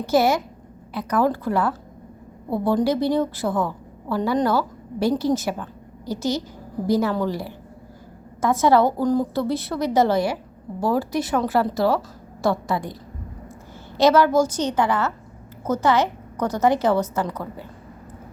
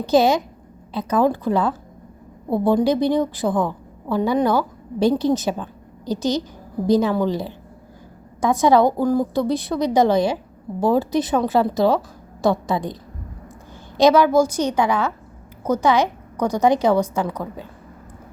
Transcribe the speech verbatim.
ব্যাংকের অ্যাকাউন্ট খোলা ও বন্ডে বিনিয়োগ সহ অন্যান্য ব্যাংকিং সেবা এটি বিনামূল্যে। তাছাড়াও উন্মুক্ত বিশ্ববিদ্যালয়ে ভর্তি সংক্রান্ত তথ্যাদি। এবার বলছি তারা কোথায় কত তারিখে অবস্থান করবে।